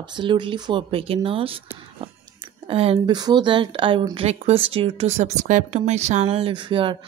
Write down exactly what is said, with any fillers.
absolutely for beginners. And before that, I would request you to subscribe to my channel if you are